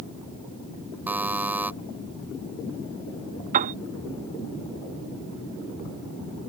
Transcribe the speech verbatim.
(no speech)